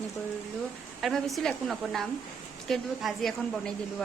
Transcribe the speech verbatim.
কৰিলোঁ আৰু ভাবিছিলোঁ একো নবনাম, কিন্তু ভাজি এখন বনাই দিলোঁ।